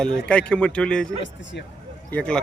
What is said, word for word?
काय किंमत ठेवली याची? पस्तीस एक लाख